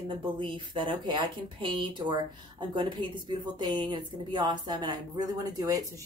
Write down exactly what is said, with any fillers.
in the belief that, okay, I can paint, or I'm going to paint this beautiful thing and it's going to be awesome and I really want to do it. So she